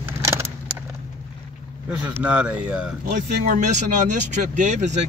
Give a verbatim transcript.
This is not a... Uh... Only thing we're missing on this trip, Dave, is a